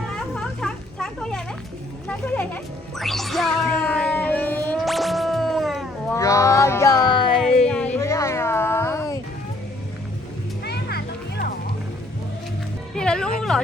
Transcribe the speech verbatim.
ช้างช้างช้างตัวใหญ่ไหมช้างตัวใหญ่ไหมใหญ่ว้าวใหญ่ใหญ่อ่ะให้อาหารตรงนี้เหรอทีละลูกเหรอ